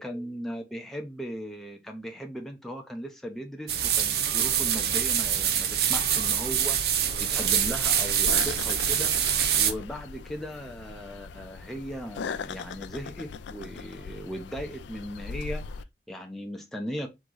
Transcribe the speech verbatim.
كان بيحب كان بيحب بنت وهو كان لسه بيدرس، وكانت ظروفه المادية ما ما تسمحش إن هو يتقدّم لها أو يخطبها وكده، وبعد كده آآ هي يعني زهقت و واتضايقت من إن هي يعني مستنية